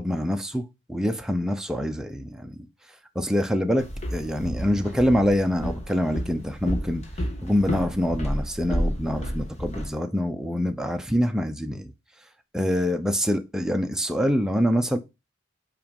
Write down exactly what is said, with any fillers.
مع نفسه ويفهم نفسه عايزة ايه يعني. اصل خلي بالك، يعني انا مش بتكلم عليا انا او بتكلم عليك انت، احنا ممكن نكون بنعرف نقعد مع نفسنا وبنعرف نتقبل ذواتنا ونبقى عارفين احنا عايزين ايه. آه، بس ال- يعني السؤال، لو انا مثلا